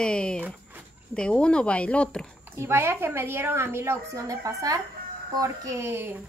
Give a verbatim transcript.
de, de uno va el otro. Y vaya que me dieron a mí la opción de pasar, porque